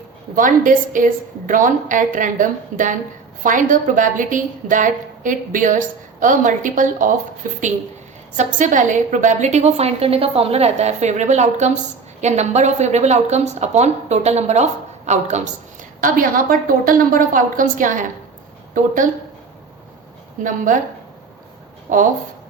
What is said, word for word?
one disc is drawn at random, then find the probability that it bears a multiple of fifteen. सबसे पहले probability को find करने का formula रहता है फेवरेबल आउटकम्स या number of favourable outcomes upon total number of outcomes. अब यहाँ पर टोटल नंबर ऑफ आउटकम्स क्या है? Total number of